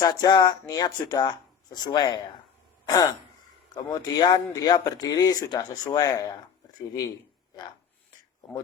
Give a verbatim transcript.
saja niat sudah sesuai ya. Kemudian dia berdiri sudah sesuai ya, berdiri ya.